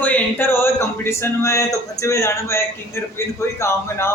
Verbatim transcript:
कोई एंटर हो कंपटीशन में तो बच्चे में जाने में किंग पिन कोई काम में ना